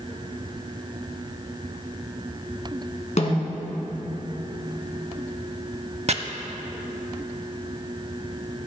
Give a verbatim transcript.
(no speech)